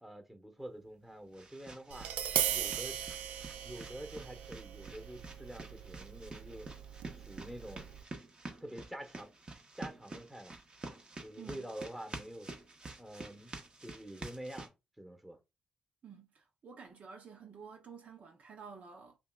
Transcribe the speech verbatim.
呃，挺不错的中餐。我这边的话，有的有的就还可以，有的就质量不行，因为就属于那种特别家常家常的菜了，就是味道的话没有，呃，就是也就那样，只能说。嗯，我感觉，而且很多中餐馆开到了